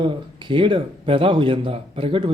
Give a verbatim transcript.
ਖੇਡ ਪੈਦਾ ਹੋ ਜਾਂਦਾ, ਪ੍ਰਗਟ ਹੋ